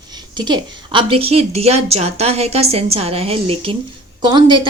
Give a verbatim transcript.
ठीक है। अब देखिए दिया जाता है का सेंस आ रहा है, लेकिन कौन देता